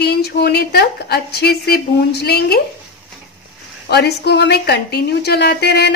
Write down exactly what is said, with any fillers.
Change होने तक अच्छे से भूंज लेंगे और इसको हमें कंटिन्यू चलाते रहना।